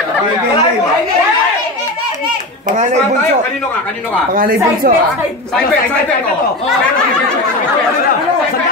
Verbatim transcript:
Panganay bunso. Kanino ka? Kanino ka? Panganay bunso. Saibet, saibet ko.